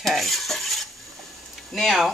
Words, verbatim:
Okay. Now,